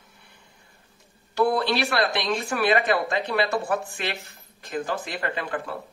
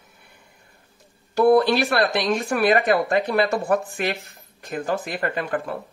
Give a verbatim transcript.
तो इंग्लिश में आते हैं। इंग्लिश में मेरा क्या होता है कि मैं तो बहुत सेफ खेलता हूँ, सेफ अटेम्प्ट करता हूँ,